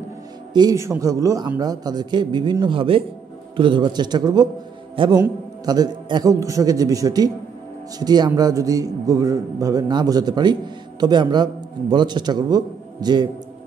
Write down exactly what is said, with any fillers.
এই সংখ্যাগুলো আমরা তাদেরকে বিভিন্নভাবে তুলে ধরবার চেষ্টা করব এবং তাদের একক দশকের যে বিষয়টি সেটি আমরা যদি গভীরভাবে না বোঝাতে পারি তবে আমরা বলার চেষ্টা করব যে